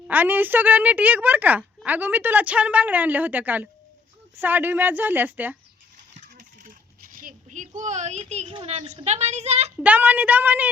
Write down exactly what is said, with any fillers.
आणि सगळं नीट एक बर का. अगं मी तुला छान बांगड्या आणल्या होत्या काल, साडी मॅच झाल्या असत्या. दमानी दमानी दमानी